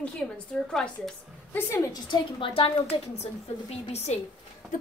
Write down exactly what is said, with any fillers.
humans through a crisis. This image is taken by Daniel Dickinson for the B B C.